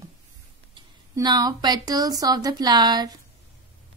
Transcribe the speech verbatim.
Now petals of the flower.